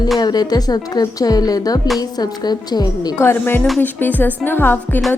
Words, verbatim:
ఎవరైతే సబ్స్క్రైబ్ చేయలేదో please subscribe చేయండి. కొరమేను ఫిష్ పీసెస్ ను హాఫ్ కిలో